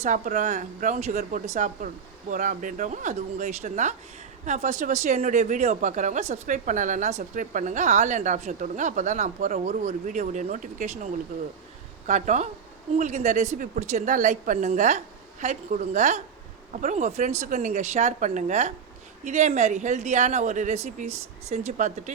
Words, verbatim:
சாப்பிட்றேன், brown sugar போட்டு சாப்பிட போகிறேன் அப்படின்றவங்க அது உங்கள் இஷ்டம்தான். ஃபஸ்ட்டு ஃபஸ்ட்டு என்னுடைய வீடியோவை பார்க்குறவங்க சப்ஸ்கிரைப் பண்ணலைன்னா சப்ஸ்கிரைப் பண்ணுங்கள், ஆல் என்ற ஆப்ஷன் தொடுங்க. அப்போ தான் நான் போகிற ஒரு ஒரு வீடியோவுடைய நோட்டிஃபிகேஷன் உங்களுக்கு காட்டும். உங்களுக்கு இந்த ரெசிபி பிடிச்சிருந்தால் லைக் பண்ணுங்கள், ஹைப் கொடுங்க, அப்புறம் உங்கள் ஃப்ரெண்ட்ஸுக்கும் நீங்கள் ஷேர் பண்ணுங்கள். இதேமாதிரி ஹெல்த்தியான ஒரு ரெசிபிஸ் செஞ்சு பார்த்துட்டு